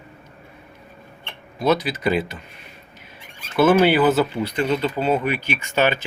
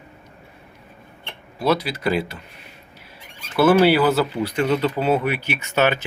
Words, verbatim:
От відкрито. Коли ми його запустимо за допомогою кікстартера,